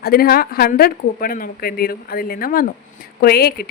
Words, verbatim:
അതിന് ആ hundred coupon നമുക്ക് എന്ത് ചെയ്തു അതിൽ നിന്ന് വന്നു, കുറേ കിട്ടി.